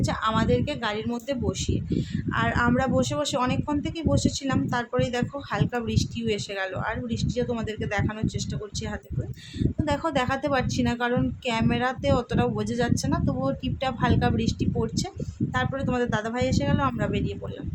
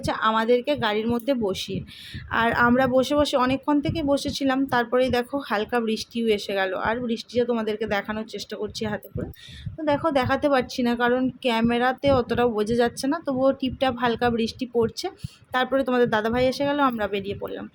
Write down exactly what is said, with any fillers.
আমাদেরকে গাড়ির মধ্যে বসিয়ে। আর আমরা বসে বসে অনেকক্ষণ থেকে বসেছিলাম, তারপরেই দেখো হালকা বৃষ্টিও এসে গেল। আর বৃষ্টিটা তোমাদেরকে দেখানোর চেষ্টা করছি হাতে করে, তো দেখো দেখাতে পারছি না কারণ ক্যামেরাতে অতটাও বোঝা যাচ্ছে না, তবুও টিপটাপ হালকা বৃষ্টি পড়ছে। তারপরে তোমাদের দাদাভাই এসে গেল, আমরা বেরিয়ে পড়লাম।